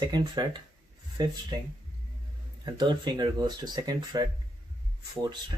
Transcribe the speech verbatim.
second fret, fifth string, and third finger goes to second fret, fourth string.